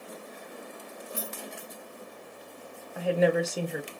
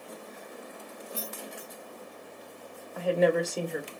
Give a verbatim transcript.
I had never seen her